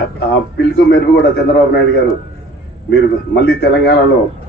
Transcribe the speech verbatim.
ఆ పిలుపు మేరకు కూడా చంద్రబాబు నాయుడు గారు మీరు మళ్ళీ తెలంగాణలో